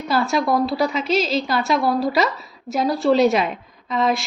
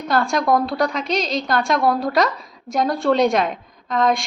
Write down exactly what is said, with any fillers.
কাঁচা গন্ধটা থাকে এই কাঁচা গন্ধটা যেন চলে যায়।